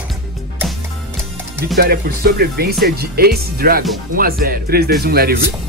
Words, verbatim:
Vitória por sobrevivência de Ace Dragon, um a zero. três, dois, um, let it rip.